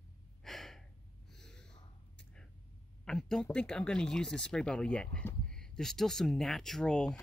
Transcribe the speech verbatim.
I don't think I'm going to use this spray bottle yet. There's still some natural